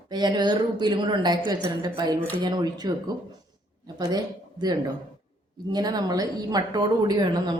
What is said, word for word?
അപ്പോൾ ഞാൻ വേറൊരു കുപ്പിയിലും കൂടെ ഉണ്ടാക്കി വെച്ചിട്ടുണ്ട്. അപ്പോൾ അതിലോട്ട് ഞാൻ ഒഴിച്ചു വെക്കും. അപ്പോൾ അതേ ഇത് കണ്ടോ, ഇങ്ങനെ നമ്മൾ ഈ മട്ടോട് കൂടി വേണം നമ്മൾ